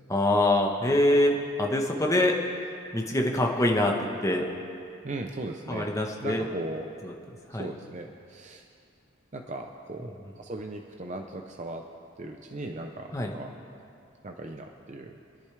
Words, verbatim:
ああ、へえ。あ、で、そこで見つけてかっこいいなって言って、うん、そうですね。ハマり出しなんかて、こそうだったんです。う、はい。そうですね。なんかこうんうん。う遊びに行くとなんとなく触ってるうちに、なんか、はい。あ、なんかいいなっていう